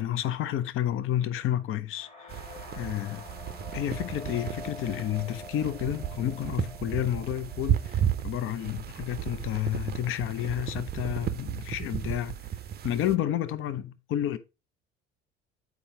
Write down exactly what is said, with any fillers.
أنا هصحح لك حاجة برضه أنت مش فاهمها كويس. آه، هي فكرة إيه؟ فكرة ال- التفكير وكده. هو ممكن أه في الكلية الموضوع يكون عبارة عن حاجات أنت هتمشي عليها ثابتة، مفيش إبداع. مجال البرمجة طبعا كله